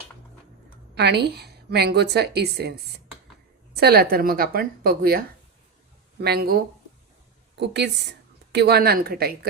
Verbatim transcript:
आणि मँगोचा इसेन्स. चला तर मग आपण बघूया मँगो कुकीज किंवा नानखटाई